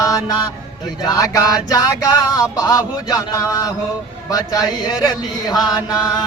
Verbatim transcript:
जागा जागा बाबू जाना हो बचाइए रे लिहाना।